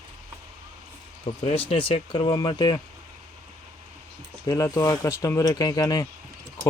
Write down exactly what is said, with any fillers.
તો પ્રેસને ચેક કરવા માટે પહેલાં તો આ કસ્ટમરે કંઈક આને